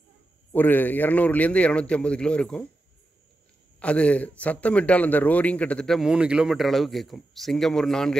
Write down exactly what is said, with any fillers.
ஒரு இரநூறுலேருந்து இரநூத்தி ஐம்பது கிலோ இருக்கும். அது சத்தமிட்டால் அந்த ரோரிங் கிட்டத்தட்ட மூணு கிலோமீட்டர் அளவு கேட்கும். சிங்கம் ஒரு நான்கு